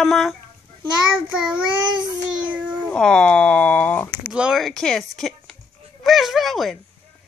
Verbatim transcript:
Mama? Never miss you. Aww. Blow her a kiss. Ki- Where's Rowan?